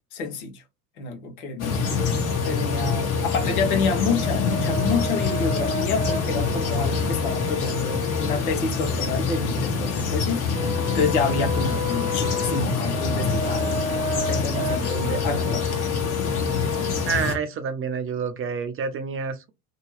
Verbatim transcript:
sencillo, en algo que no tenía, aparte ya tenía mucha, mucha, mucha bibliografía porque era como algo que estaba apoyando una tesis doctoral de mi director de tesis, entonces ya había como muchísimo más investigado. Ah, eso también ayudó, que ya tenías